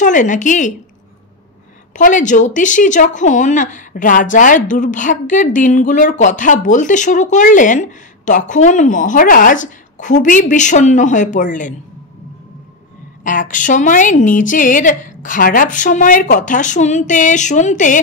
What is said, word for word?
চলে নাকি? ফলে জ্যোতিষী যখন রাজার দুর্ভাগ্যের দিনগুলোর কথা বলতে শুরু করলেন তখন মহারাজ খুবই বিষণ্ণ হয়ে পড়লেন। এক সময় নিজের খারাপ সময়ের কথা শুনতে শুনতে